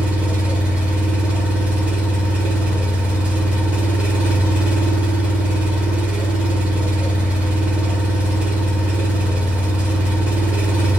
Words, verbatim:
(no speech)